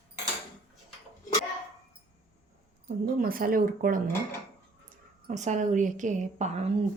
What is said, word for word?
ಒಂದು ಮಸಾಲೆ ಹುರ್ಕೊಳ್ಳೋಣ. ಮಸಾಲೆ ಹುರಿಯೋಕ್ಕೆ ಪಾನ್